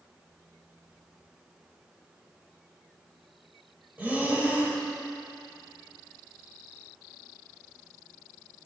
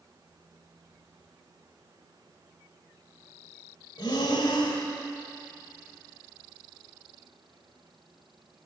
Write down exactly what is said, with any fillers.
(no speech)